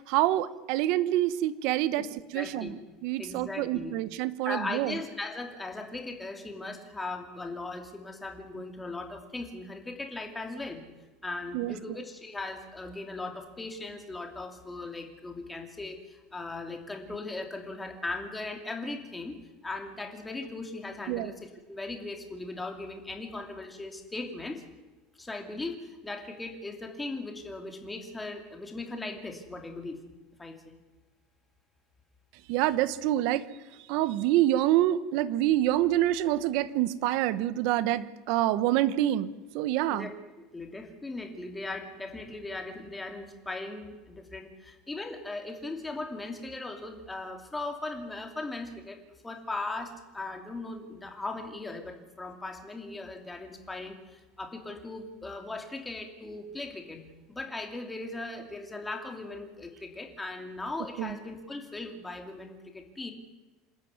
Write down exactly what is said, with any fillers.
How elegantly she carried that situation. Exactly, It's also exactly. inspiration for a Uh, I boy. guess as a as a cricketer, she must have a lot. She must have been going through a lot of things in her cricket life as well, and due Yes, to which yes. she has uh, gained a lot of patience, lot of uh, like uh, we can say uh, like control her control her anger and everything. And that is very true. She has handled the Yes. situation very gracefully without giving any controversial statements. So I believe that cricket is the thing which uh, which makes her which make her like this. What I believe, if I say. Yeah, that's true. Like uh, we young, like we young generation also get inspired due to the that uh, woman team. So yeah, Definitely, definitely, they are definitely they are they are inspiring different. Even uh, if we'll say about men's cricket also, uh, for for uh, for men's cricket for past I don't know the, how many years, but from past many years they are inspiring uh, people to uh, watch cricket, to play cricket. But I guess there is a there is a lack of women uh, cricket, and now it has okay. been fulfilled by women cricket team.